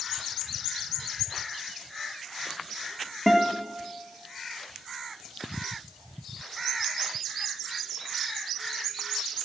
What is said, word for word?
(no speech)